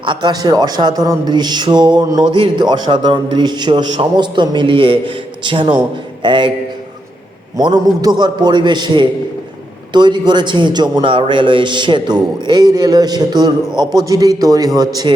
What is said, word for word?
আকাশের অসাধারণ দৃশ্য, নদীর অসাধারণ দৃশ্য সমস্ত মিলিয়ে যেন এক মনোমুগ্ধকর পরিবেশে তৈরি করেছে যমুনা রেলওয়ে সেতু। এই রেলওয়ে সেতুর অপোজিটেই তৈরি হচ্ছে